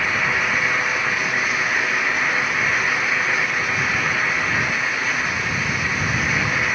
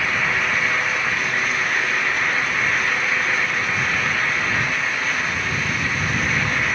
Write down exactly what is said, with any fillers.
(no speech)